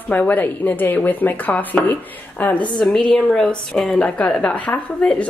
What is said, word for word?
my what I eat in a day with my coffee. Um, this is a medium roast, and I've got about half of it is